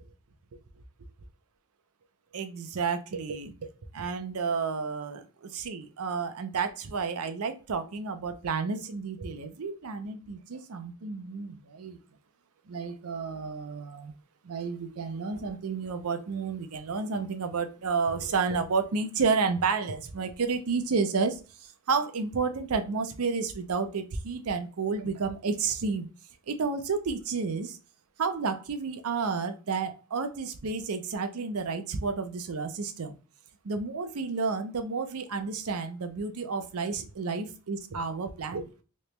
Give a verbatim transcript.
Exactly. And uh, see, uh, and that's why I like talking about planets in detail. Every planet teaches something new, right? Like, uh, while we can learn something new about moon, we can learn something about uh, sun, about nature and balance. Mercury teaches us how important atmosphere is. Without it, heat and cold become extreme. It also teaches how lucky we are that Earth is placed exactly in the right spot of the solar system. The more we learn, the more we understand the beauty of life, life is our planet.